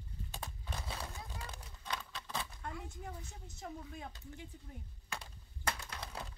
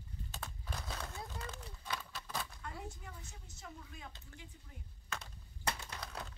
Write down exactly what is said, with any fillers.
Anneciğim yavaş yavaş çamurlu yaptım. Getir buraya.